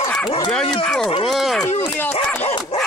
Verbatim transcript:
Я не понял.